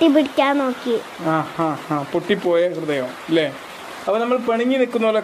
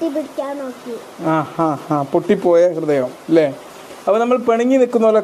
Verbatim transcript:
പൊട്ടിപ്പോയ ഹൃദയം അല്ലേ? അപ്പോൾ നമ്മൾ പിണങ്ങി നിൽക്കുന്ന പോലെ